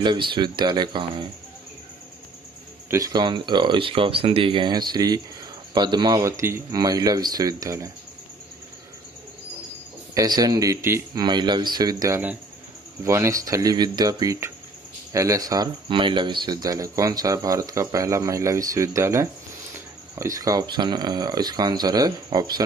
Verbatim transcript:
विश्वविद्यालय कहाँ है? तो इसका इसके ऑप्शन दिए गए हैं श्री पद्मावती महिला विश्वविद्यालय, एस एन डी टी महिला विश्वविद्यालय, वनस्थली विद्यापीठ, एल एस आर महिला विश्वविद्यालय। कौन सा है भारत का पहला महिला विश्वविद्यालय? इसका ऑप्शन इसका आंसर है ऑप्शन